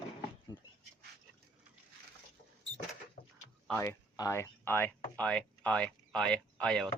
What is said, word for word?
Ai, ai, ai, ai, ai, ai, ai,